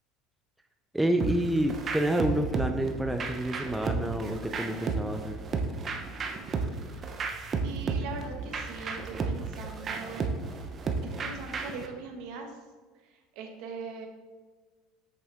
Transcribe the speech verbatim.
Ey, ¿y tenés algunos planes para este fin de semana o qué tenés pensado hacer? Y la verdad que sí, estoy pensando, estoy pensando en salir con mis amigas este